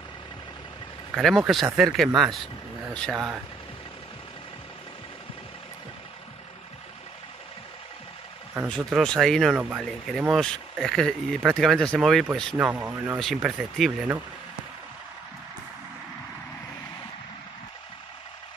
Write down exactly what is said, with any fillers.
Queremos que se acerque más, o sea... A nosotros ahí no nos vale, queremos... Es que y prácticamente este móvil pues no, no es imperceptible, ¿no?